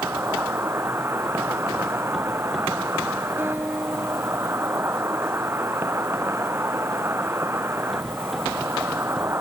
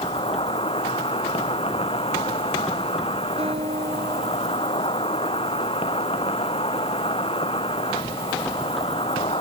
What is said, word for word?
(no speech)